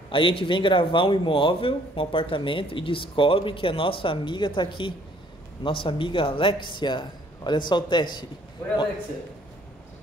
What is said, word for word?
Aí a gente vem gravar um imóvel, um apartamento, e descobre que a nossa amiga tá aqui. Nossa amiga Alexia. Olha só o teste. Oi, Alexia.